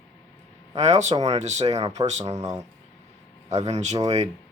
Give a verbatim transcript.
I also wanted to say on a personal note, I've enjoyed